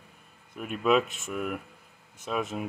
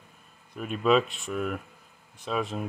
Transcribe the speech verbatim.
thirty bucks for a thousand